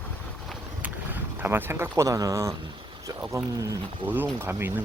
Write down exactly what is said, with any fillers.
다만 생각보다는 조금 어두운 감이 있는